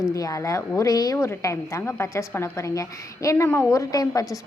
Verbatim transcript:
இந்தியாவில் ஒரே ஒரு டைம் தாங்க பர்ச்சேஸ் பண்ண போகிறீங்க. என்னம்மா ஒரு டைம் பர்ச்சேஸ்